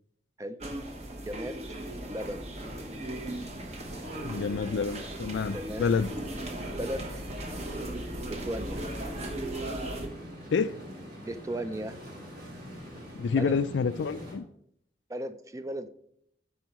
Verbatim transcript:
حلو. جماد لبن. جماد لبن تمام. بلد بلد ليتوانيا. ايه؟ ليتوانيا. دي في بلد اسمها ليتوانيا؟ بلد في بلد